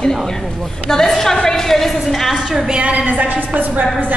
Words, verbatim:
Now this truck right here, this is an Astor van, and is actually supposed to represent